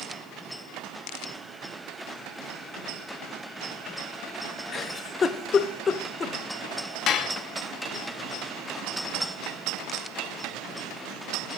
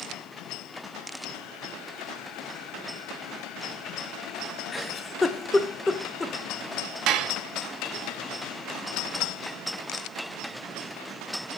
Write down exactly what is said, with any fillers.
(no speech)